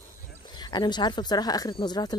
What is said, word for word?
انا مش عارفه بصراحه اخره مزرعه